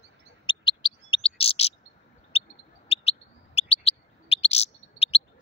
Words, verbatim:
(no speech)